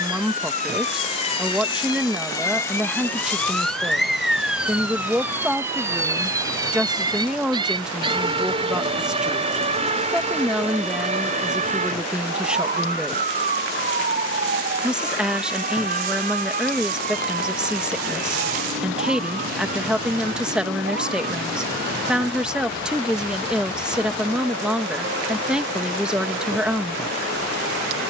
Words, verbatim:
one pocket, a watch in another, and a handkerchief in a third. Then he would walk about the room just as any old gentleman would walk about the street, stopping now and then as if he were looking into shop windows. Missus Ashe and Amy were among the earliest victims of seasickness, and Katy, after helping them to settle in their staterooms, found herself too dizzy and ill to sit up a moment longer, and thankfully resorted to her own.